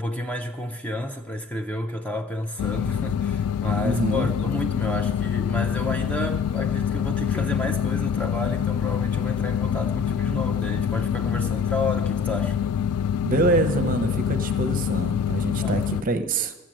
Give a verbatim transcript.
um pouquinho mais de confiança para escrever o que eu tava pensando. Mas, pô, ajudou muito, meu, acho que... Mas eu ainda acredito que eu vou ter que fazer mais coisas no trabalho, então provavelmente eu vou entrar em contato contigo de novo. Daí a gente pode ficar conversando outra hora, o que que tu acha? Beleza, mano, fico à disposição. A gente tá aqui pra isso.